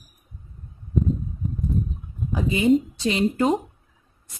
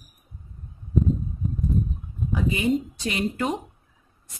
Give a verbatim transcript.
again chain two,